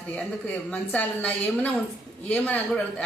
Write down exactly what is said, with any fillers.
అందుకు మంచాలున్నా ఏమైనా ఏమైనా కూడా